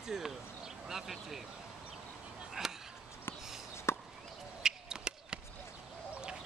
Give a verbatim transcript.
Two. Not fifteen.